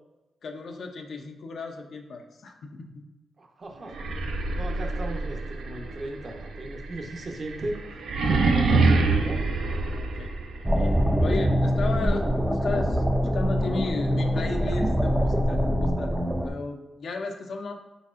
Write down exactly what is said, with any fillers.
caluroso de treinta y cinco grados a pie en Parras. No, acá estamos este, como en treinta apenas, pero sí se siente. Oye, estaba, estaba escuchando aquí mi, mi playlist de música que me gusta. Pero ya ves que son